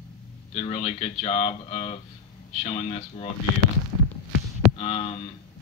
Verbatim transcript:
did a really good job of showing this worldview. Um,